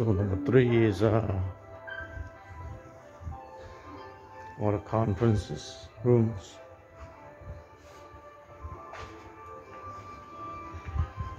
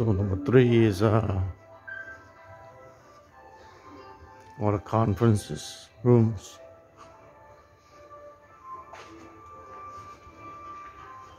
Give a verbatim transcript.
Number three is uh, a lot of conferences rooms.